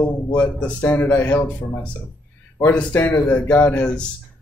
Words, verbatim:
what the standard I held for myself, or the standard that God has